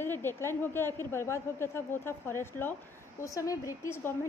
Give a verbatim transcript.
Decline हो गया या फिर बर्बाद हो गया था वो था फॉरेस्ट लॉ। उस समय ब्रिटिश गवर्नमेंट